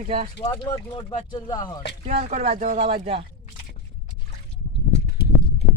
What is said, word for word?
মত মত মোট বাচ্চা যা হন তুই আর করে বাচ্চা বাচ্চা